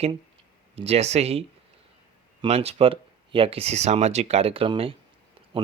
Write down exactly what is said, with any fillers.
लेकिन जैसे ही मंच पर या किसी सामाजिक कार्यक्रम में